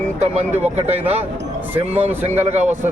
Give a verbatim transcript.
ఇంతమంది ఒక్కటైనా సింహం సింగల్గా వస్తుంది.